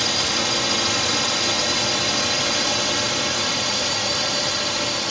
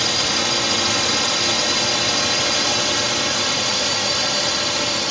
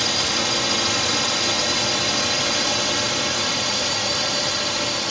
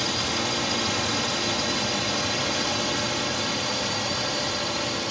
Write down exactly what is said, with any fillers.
(no speech)